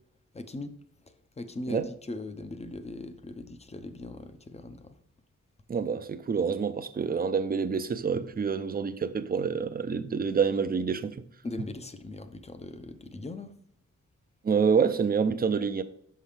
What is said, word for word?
Hakimi. Hakimi a Ouais. dit que Dembélé lui avait, lui avait dit qu'il allait bien, euh, qu'il n'y avait rien de grave. Non, bah, c'est cool, heureusement, parce qu'un Dembélé blessé, ça aurait pu euh, nous handicaper pour les, les- les derniers matchs de Ligue des Champions. Dembélé, c'est le meilleur buteur de, de Ligue un, là. Euh, ouais, c'est le meilleur buteur de Ligue un.